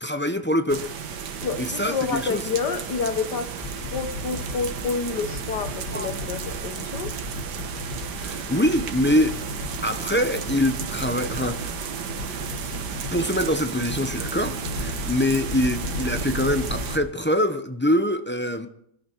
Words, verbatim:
travailler pour le peuple. Ouais, et ça, c'est quelque chose... bien, il n'avait pas trop, trop, trop, trop eu le choix pour se mettre dans cette position. Oui, mais après, il travaille... Enfin, pour se mettre dans cette position, je suis d'accord, mais il, il a fait quand même après preuve de... Euh,